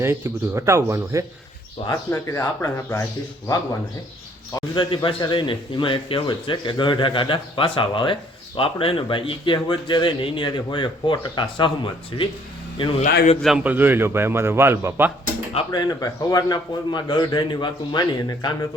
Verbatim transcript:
અહીંથી બધું હટાવવાનું છે તો હાથના કે આપણા આપણા હાથથી વાગવાના છે. ગુજરાતી ભાષા રહીને એમાં એક કહેવત છે કે ગઢા ગાડા પાછા વાવે. તો આપણે એને ભાઈ એ કહેવત જે રહીને એની હારે હોય સો ટકા સહમત છીએ. એનું લાઈવ એક્ઝામ્પલ જોઈ લો ભાઈ અમારે વાલ બાપા. આપણે એને ભાઈ સવારના પોરમાં ગઢાની વાતું માની અને કામે તો